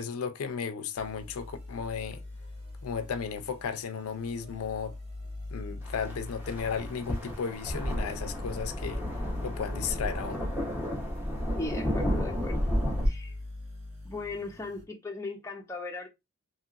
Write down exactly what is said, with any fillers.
Eso es lo que me gusta mucho, como de, como de también enfocarse en uno mismo, tal vez no tener ningún tipo de vicio ni nada de esas cosas que lo puedan distraer a uno. Sí, de acuerdo, de acuerdo. Bueno, Santi, pues me encantó haber